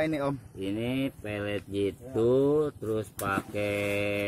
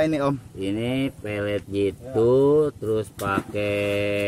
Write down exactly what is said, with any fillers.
Ini Om, ini pelet gitu terus pakai